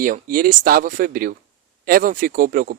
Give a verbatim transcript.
E ele estava febril. Evan ficou preocupado